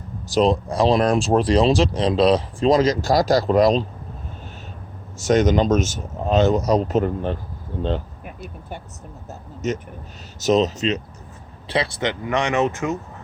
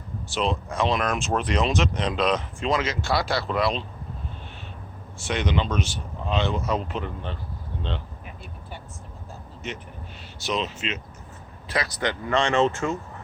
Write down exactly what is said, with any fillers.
So Alan Armsworthy owns it, and uh, if you want to get in contact with Alan, say the numbers. I, I will put it in the, in the. Yeah, you can text him at that number yeah. too. So if you text at nine oh two,